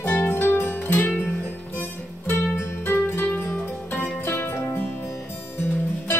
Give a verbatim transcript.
(no speech)